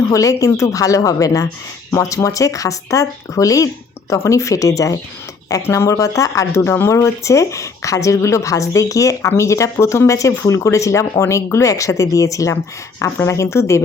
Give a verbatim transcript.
হলে কিন্তু ভালো হবে না, মচমচে খাস্তা হলেই তখনই ফেটে যায়, এক নম্বর কথা। আর দু নম্বর হচ্ছে খাজুরগুলো ভাজতে গিয়ে আমি যেটা প্রথম ব্যাচে ভুল করেছিলাম, অনেকগুলো একসাথে দিয়েছিলাম, আপনারা কিন্তু দেবেন